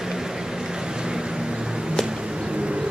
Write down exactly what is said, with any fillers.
(no speech)